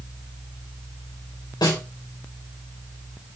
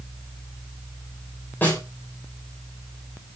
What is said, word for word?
(no speech)